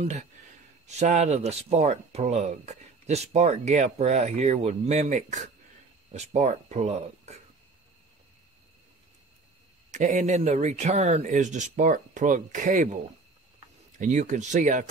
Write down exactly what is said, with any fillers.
side of the spark plug. This spark gap right here would mimic a spark plug. And then the return is the spark plug cable. And you can see I